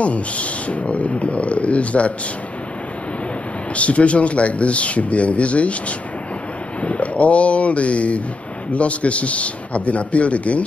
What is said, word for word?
is that situations like this should be envisaged. All the lost cases have been appealed against.